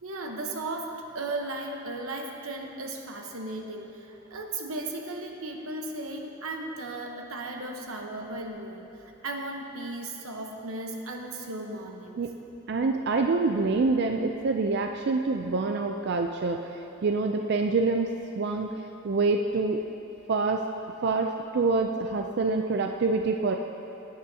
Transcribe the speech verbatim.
Yeah, the soft uh, life, uh, life trend is fascinating. It's basically people saying, I'm t- tired of survival mode. I want peace, softness, and slow Y- mornings. And I don't blame them. It's a reaction to burnout culture. You know, the pendulum swung way too fast, far towards hustle and productivity for